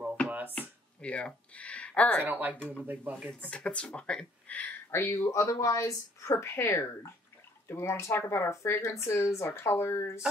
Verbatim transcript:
roll glass. Yeah. All right. I don't like doing the big buckets. That's fine. Are you otherwise prepared? Do we want to talk about our fragrances, our colors?